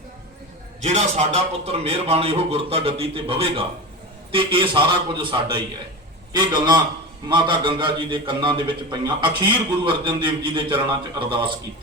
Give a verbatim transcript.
ਜਿਹੜਾ ਸਾਡਾ ਪੁੱਤਰ ਮਿਹਰਬਾਨ ਇਹੋ ਗੁਰਤਾ ਗੱਦੀ ਤੇ ਬਵੇਗਾ ਤੇ ਇਹ ਸਾਰਾ ਕੁਝ ਸਾਡਾ ਹੀ ਹੈ। ਇਹ ਗੱਲਾਂ ਮਾਤਾ ਗੰਗਾ ਜੀ ਦੇ ਕੰਨਾਂ ਦੇ ਵਿੱਚ ਪਈਆਂ। ਅਖੀਰ ਗੁਰੂ ਅਰਜਨ ਦੇਵ ਜੀ ਦੇ ਚਰਨਾਂ 'ਚ ਅਰਦਾਸ ਕੀਤੀ।